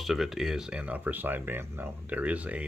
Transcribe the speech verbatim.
Most of it is in upper sideband. Now there is a